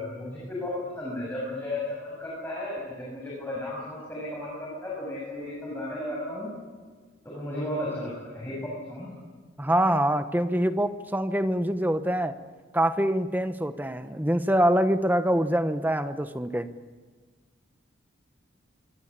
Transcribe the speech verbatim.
मुझे भी बहुत पसंद है। जब मुझे ऐसा मन करता है, जब मुझे थोड़ा जान साउंड करने का मन करता है, तो मैं ऐसे ये सब गाने लगाता हूँ। तो फिर मुझे बहुत अच्छा लगता है हिप हॉप सॉन्ग। हाँ हाँ, क्योंकि हिप हॉप सॉन्ग के म्यूजिक जो होते हैं काफी इंटेंस होते हैं, जिनसे अलग ही तरह का ऊर्जा मिलता है हमें तो सुन के।